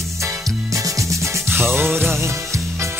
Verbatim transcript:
Ahora